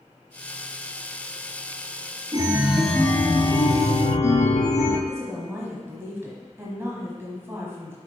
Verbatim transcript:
Isabel might have believed it, and not have been far from the